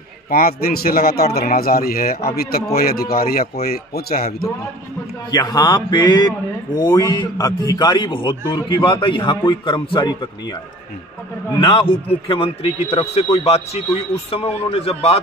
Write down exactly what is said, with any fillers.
पाँच दिन से लगातार धरना जारी है, अभी तक कोई अधिकारी या कोई पहुंचा है अभी तक? यहाँ पे कोई अधिकारी बहुत दूर की बात है, यहाँ कोई कर्मचारी तक नहीं आया, ना उप मुख्यमंत्री की तरफ से कोई बातचीत हुई। उस समय उन्होंने जब बात